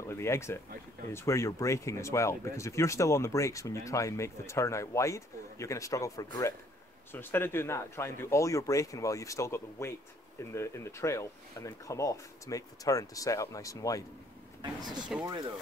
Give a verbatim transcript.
the exit is where you're braking as well, because if you're still on the brakes when you try and make the turn out wide, you're going to struggle for grip. So instead of doing that, try and do all your braking while you've still got the weight in the in the trail, and then come off to make the turn to set up nice and wide. It's a story though.